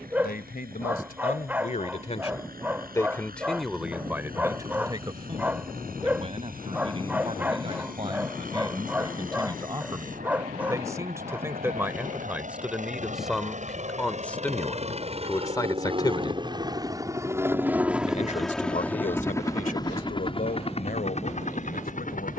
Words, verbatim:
They paid the most unwearied attention. They continually invited me to partake of food, but when, after eating heartily, I declined the viands they continued to offer me, they seemed to think that my appetite stood in need of some piquant stimulant to excite its activity. The entrance to Argio's habitation was through a low, narrow opening in its brick-work